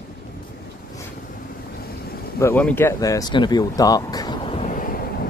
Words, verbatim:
But when we get there, it's going to be all dark.